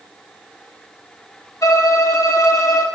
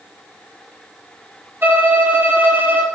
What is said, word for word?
(no speech)